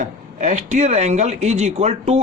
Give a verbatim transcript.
S T एर angle is equal to